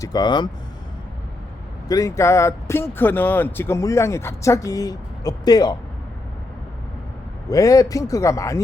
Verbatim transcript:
지금. 그러니까 핑크는 지금 물량이 갑자기 없대요. 왜 핑크가 많이